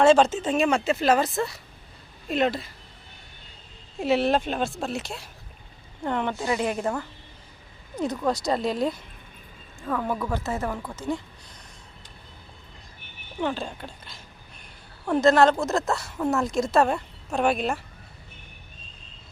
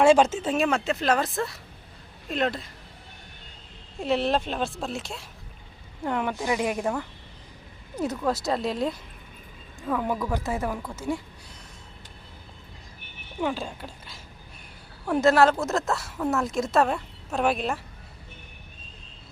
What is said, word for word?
ಮಳೆ ಬರ್ತಿದ್ದಂಗೆ ಮತ್ತೆ ಫ್ಲವರ್ಸ್ ಇಲ್ಲಿ ನೋಡ್ರಿ, ಇಲ್ಲೆಲ್ಲ ಫ್ಲವರ್ಸ್ ಬರಲಿಕ್ಕೆ ಮತ್ತೆ ರೆಡಿಯಾಗಿದ್ದಾವ. ಇದಕ್ಕೂ ಅಷ್ಟೇ ಅಲ್ಲಿ ಅಲ್ಲಿ ಮೊಗ್ಗು ಬರ್ತಾಯಿದ್ದಾವೆ ಅನ್ಕೋತೀನಿ. ನೋಡಿರಿ ಆ ಕಡೆ ಕಡೆ ಒಂದು ನಾಲ್ಕು ಉದುರುತ್ತಾ, ಒಂದು ನಾಲ್ಕು ಇರ್ತಾವೆ, ಪರವಾಗಿಲ್ಲ.